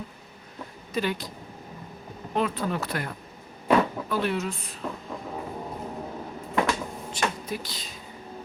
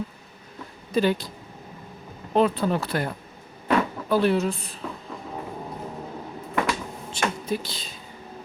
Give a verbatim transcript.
direkt orta noktaya alıyoruz. Çektik.